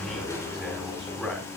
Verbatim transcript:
need examples. Right.